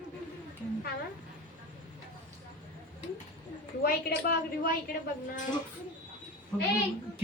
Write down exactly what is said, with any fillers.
रुवा इकडे बघ, रुवा इकडे बघ ना.